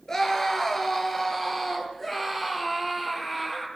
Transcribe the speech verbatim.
Ah!